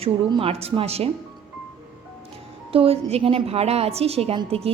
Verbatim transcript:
শুরু মার্চ মাসে। তো যেখানে ভাড়া আছি সেখান থেকে